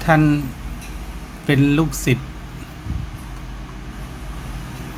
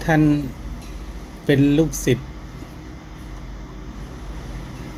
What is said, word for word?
ท่านเป็นลูกศิษย์